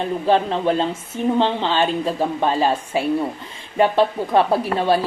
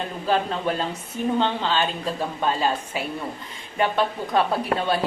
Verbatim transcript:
lugar na walang sinumang maaaring gagambala sa inyo. Dapat po kapag ginawa